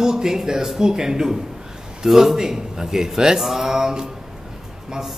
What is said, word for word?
Two things that a school can do. Two. First thing. Okay, first. Um, must